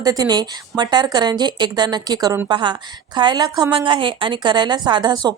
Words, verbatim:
पद्धतीने मटार करंजी एकदा नक्की करून पहा। खायला खमंग आहे आणि करायला साधा सोपा